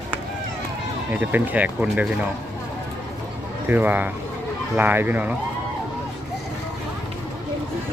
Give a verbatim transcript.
นี่จะเป็นแขกคนเด้อพี่น้องถือว่าลายพี่น้องเนาะ